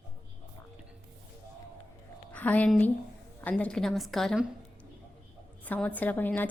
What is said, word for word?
Hi అండి, అందరికీ నమస్కారం. సంవత్సరమైన